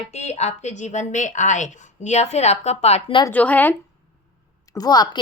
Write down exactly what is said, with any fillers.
आपके जीवन में आए, या फिर आपका पार्टनर जो है वो आपके